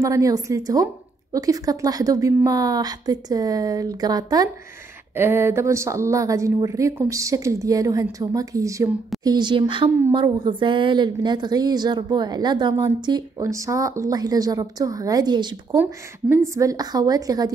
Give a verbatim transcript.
راني غسلتهم. وكيف كتلاحظوا بما حطيت الكراتان دابا ان شاء الله غادي نوريكم الشكل ديالو. هانتوما كيجي كيجي محمر وغزال. البنات غير جربوه على ضمانتي وان شاء الله الا جربتوه غادي يعجبكم. بالنسبه للاخوات اللي غادي